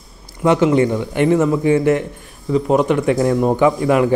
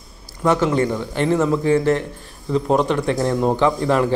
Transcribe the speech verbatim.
Vacuum cleaner. ഇനി നമുക്ക് ഇതിൻ്റെ ഇത് പുറത്തെടുത്ത് എങ്ങനെയെന്ന് നോക്കാം. ഇതാണ്